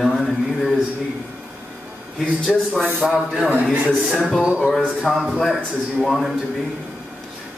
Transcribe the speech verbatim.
And neither is he. He's just like Bob Dylan. He's as simple or as complex as you want him to be.